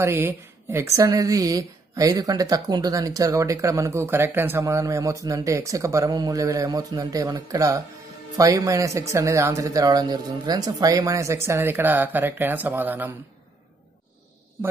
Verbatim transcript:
మరి ఎక్స్ అనేది ఐదు కంటే తక్కువ ఉంటుందని ఇచ్చారు కాబట్టి ఇక్కడ మనకు కరెక్ట్ అయిన సమాధానం ఏమవుతుందంటే ఎక్స్ యొక్క పరమ మూల్య విలువ ఏమవుతుందంటే మనకి ఇక్కడ ఫైవ్ మైనస్ ఎక్స్ అనేది ఆన్సర్ అయితే రావడం జరుగుతుంది ఫ్రెండ్స్. ఫైవ్ మైనస్ ఎక్స్ అనేది ఇక్కడ కరెక్ట్ అయిన సమాధానం.